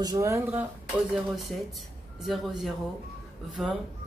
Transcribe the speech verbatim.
Joindre au zéro sept zéro zéro vingt